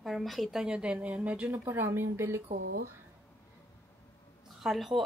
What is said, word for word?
Para makita nyo din. Ayan, medyo naparami yung bili ko. Akala ko